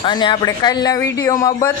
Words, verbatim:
અને આપણે કાલના વિડીયોમાં બતાવ્યું